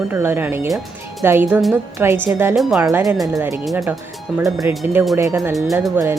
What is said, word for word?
ബുദ്ധിമുട്ടുള്ളവരാണെങ്കിലും ഇതാ ഇതൊന്ന് ട്രൈ ചെയ്താൽ വളരെ നല്ലതായിരിക്കും കേട്ടോ. നമ്മൾ ബ്രെഡിൻ്റെ കൂടെയൊക്കെ നല്ലതുപോലെ